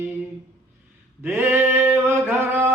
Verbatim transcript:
देवघरा